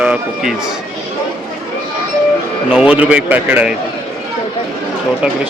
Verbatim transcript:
Cookies नव्वद रुपये एक पॅकेट आहे. छोटा क्रिस्पी